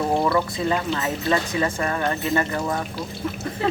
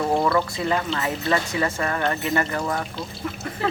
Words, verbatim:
Uurok sila, ma-high blood sila sa ginagawa ko.